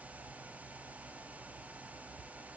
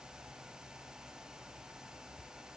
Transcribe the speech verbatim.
(no speech)